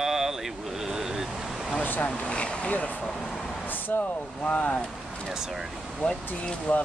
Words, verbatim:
Hollywood. I was trying to be beautiful. So, Ron. Yes, already. What do you love